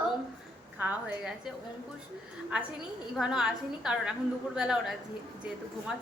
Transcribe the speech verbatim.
খাওয়া হয়ে গেছে। অঙ্কুশ আসেনি, ইভানও আসেনি, কারণ এখন দুপুরবেলা ওরা যেহেতু ঘুমাচ্ছে